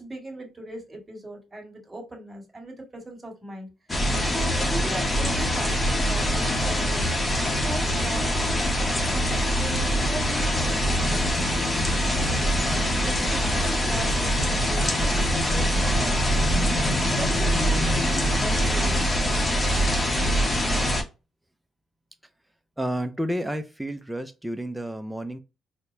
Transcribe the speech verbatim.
begin with today's episode and with openness and with a presence of mind. We are going to talk about something so small and yet so deeply meaningful, friendship. Friendship has been shaped by generations. Friendship is deeply personal. Uh, today I feel rushed during the morning